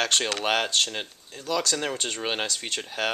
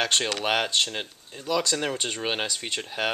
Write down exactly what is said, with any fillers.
actually a latch, and it, it locks in there, which is a really nice feature to have.